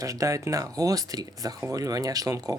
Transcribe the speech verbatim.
страждають на гострі захворювання шлункової